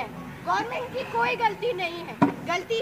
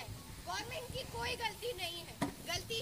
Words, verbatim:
government की कोई गलती नहीं है, गलती